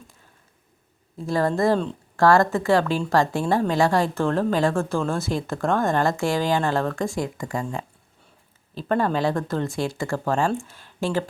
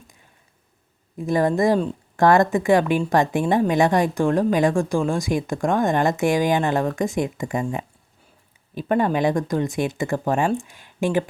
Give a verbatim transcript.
இதில் வந்து காரத்துக்கு அப்படின்னு பார்த்திங்கன்னா மிளகாய்த்தூளும் மிளகுத்தூளும் சேர்த்துக்கிறோம். அதனால் தேவையான அளவுக்கு சேர்த்துக்கங்க. இப்போ நான் மிளகுத்தூள் சேர்த்துக்க போகிறேன். நீங்கள்